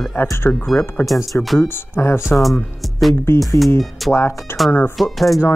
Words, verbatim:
extra grip against your boots. I have some big beefy black Turner foot pegs on